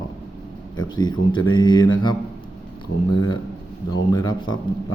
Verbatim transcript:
เอฟซีคงจะได้นะครับคงได้คงได้รับทรัพย์